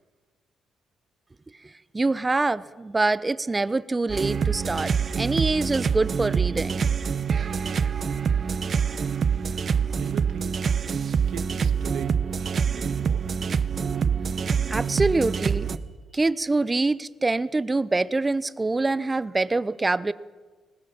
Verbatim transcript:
You have, but it's never too late to start. Any age is good for reading. Absolutely. Kids who read tend to do better in school and have better vocabulary.